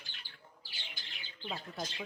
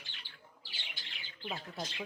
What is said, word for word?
বাকি কাজ